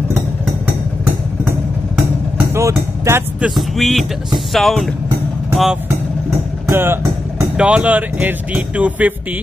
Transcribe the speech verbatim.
So that's the sweet sound of the Dollar S D two fifty.